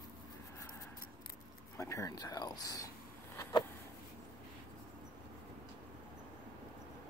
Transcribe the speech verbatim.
my parents' house.